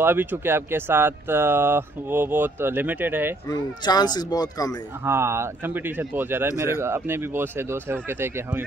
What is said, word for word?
अभी चूंकि आपके साथ वो बहुत लिमिटेड है, चांसेस बहुत कम है। हाँ, कंपटीशन बहुत ज्यादा है। मेरे अपने भी बहुत से दोस्त है वो कहते हैं कि हम